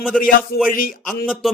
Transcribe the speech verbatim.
മുഹമ്മദ് റിയാസ് വഴി അംഗത്വം